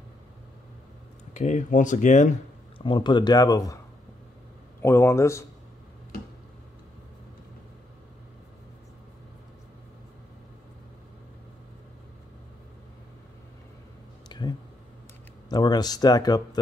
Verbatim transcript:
Okay, once again, I'm going to put a dab of oil on this. Okay. Now we're going to stack up the